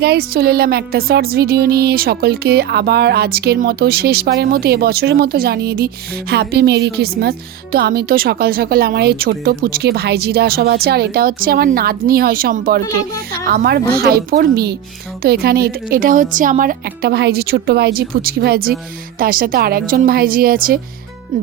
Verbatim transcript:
Guys চলে এলাম একটা শর্টস ভিডিও নিয়ে। সকলকে আবার আজকের মতো শেষবারের মতো এবছরের মতো জানিয়ে দিই হ্যাপি মেরি ক্রিসমাস। তো আমি তো সকাল সকাল আমার এই ছোট্ট পুচকে ভাইজিরা সব আছে, আর এটা হচ্ছে আমার নাতনি হয় সম্পর্কে, আমার ভাইপোর মেয়ে। তো এখানে এটা হচ্ছে আমার একটা ভাইজি, ছোট্ট ভাইজি, পুচকি ভাইজি, তার সাথে আর একজন ভাইজি আছে।